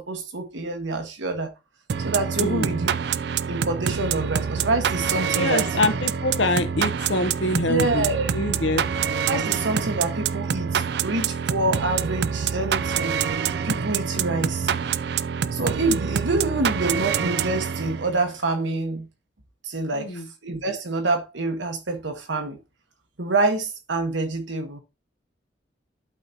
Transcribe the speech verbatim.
supposed to, okay, yes, they are sure that, so that you will reduce the importation of rice. Because rice is something Yes, that, and people can eat something healthy. yeah, You get rice is something that people eat. Rich, poor, average, anything. People eat rice. So if, if even if they not invest in other farming thing, like mm. f- invest in other area- aspect of farming, rice and vegetable